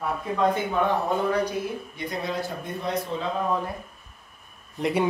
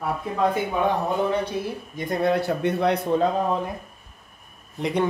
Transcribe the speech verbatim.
आपके पास एक बड़ा हॉल होना चाहिए, जैसे मेरा छब्बीस बाई सोलह का हॉल है, लेकिन